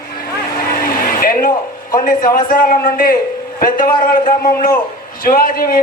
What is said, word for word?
ఎన్నో కొన్ని సంవత్సరాల నుండి పెద్దవారవల్ గ్రామంలో శివాజీ